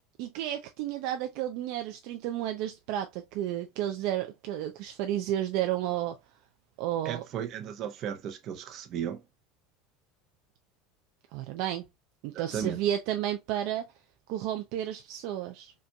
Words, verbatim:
E quem é que tinha dado aquele dinheiro, os trinta moedas de prata que, que, eles deram, que, que os fariseus deram ao, É que ao... foi é das ofertas que eles recebiam. Ora bem, então Exatamente. servia também para corromper as pessoas.